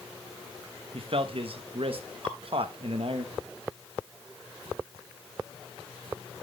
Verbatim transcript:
He felt his wrist caught in an iron.